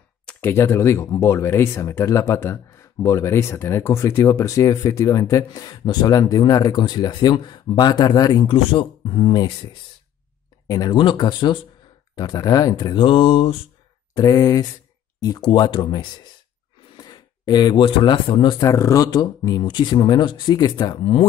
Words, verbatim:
que ya te lo digo, volveréis a meter la pata, volveréis a tener conflictivos, pero sí efectivamente nos hablan de una reconciliación. Va a tardar incluso meses. En algunos casos tardará entre dos, tres y cuatro meses. Eh, vuestro lazo no está roto, ni muchísimo menos, sí que está muy